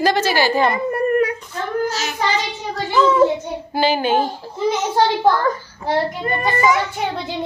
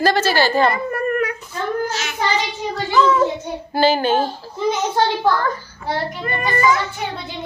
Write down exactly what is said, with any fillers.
कितने बजे गए थे हम? साढ़े छह बजे निकले थे। नहीं नहीं सॉरी, छह बजे